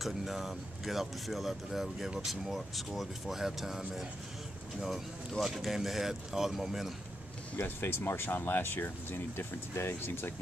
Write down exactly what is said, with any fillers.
Couldn't um, get off the field after that. We gave up some more scores before halftime, and you know, throughout the game they had all the momentum. You guys faced Marshawn last year. Is it any different today? Seems like